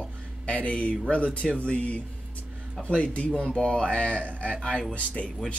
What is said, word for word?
at a relatively, I played D one ball at, at Iowa State, which